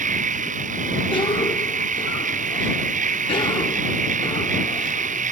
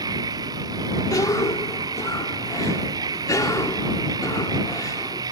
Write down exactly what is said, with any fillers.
(no speech)